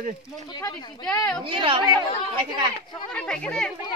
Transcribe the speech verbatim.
못하리지.